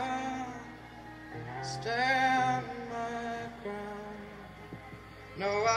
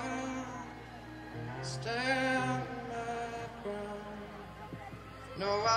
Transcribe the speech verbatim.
Stand my ground. No, I